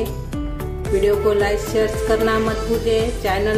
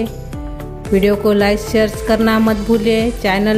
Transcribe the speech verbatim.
Video को like share करना मत भूलिए। चैनल